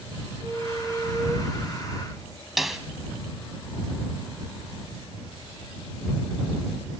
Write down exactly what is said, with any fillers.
(no speech)